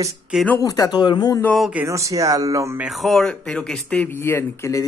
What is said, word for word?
Es que no guste a todo el mundo, que no sea lo mejor, pero que esté bien, que le